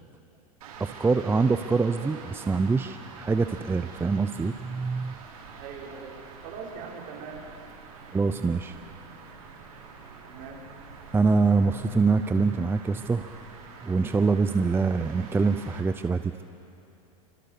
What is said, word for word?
افكار، هو عنده افكار قصدي، بس ما عندوش حاجه تتقال، فاهم قصدي ايه؟ ايوه ايوه، خلاص يا عم تمام. خلاص ماشي. تمام. انا مبسوط ان انا اتكلمت معاك يا اسطى، وان شاء الله باذن الله نتكلم في حاجات شبه دي.